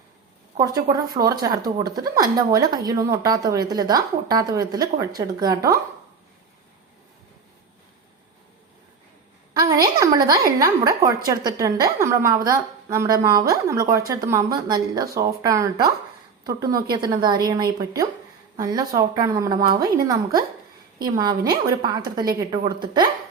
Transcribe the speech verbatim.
കുറച്ച് കൂടെ ഫ്ലോർ ചേർത്ത് കൊടുത്തിട്ട് നല്ലപോലെ കയ്യിലൊന്നും ഒട്ടാത്ത വിധത്തിൽ ഇതാ ഒട്ടാത്ത വിധത്തിൽ കുഴച്ചെടുക്കുക കേട്ടോ. അങ്ങനെ നമ്മളിതാ എല്ലാം ഇവിടെ കുഴച്ചെടുത്തിട്ടുണ്ട്. നമ്മുടെ മാവ് നമ്മുടെ മാവ് നമ്മൾ കുഴച്ചെടുത്ത മാവ് നല്ല സോഫ്റ്റാണ് കേട്ടോ. തൊട്ട് നോക്കിയാൽ തന്നെ ഇത് അറിയണമായി പറ്റും. നല്ല സോഫ്റ്റാണ് നമ്മുടെ മാവ്. ഇനി നമുക്ക് ഈ മാവിനെ ഒരു പാത്രത്തിലേക്ക് ഇട്ട് കൊടുത്തിട്ട്